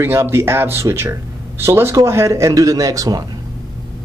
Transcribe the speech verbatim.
bring up the app switcher. So let's go ahead and do the next one.